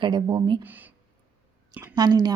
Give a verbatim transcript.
ಕಡೆ ಭೂಮಿ. ನಾನು